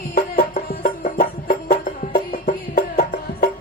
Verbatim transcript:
(no speech)